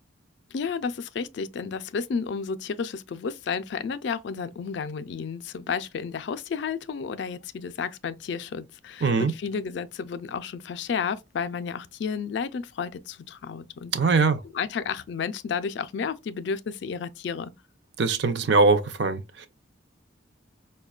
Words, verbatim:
Ja, das ist richtig, denn das Wissen um so tierisches Bewusstsein verändert ja auch unseren Umgang mit ihnen, zum Beispiel in der Haustierhaltung oder jetzt, wie du sagst, beim Tierschutz. Und Mhm. viele Gesetze wurden auch schon verschärft, weil man ja auch Tieren Leid und Freude zutraut. Und Ah ja, im Alltag achten Menschen dadurch auch mehr auf die Bedürfnisse ihrer Tiere. das stimmt, ist mir auch aufgefallen.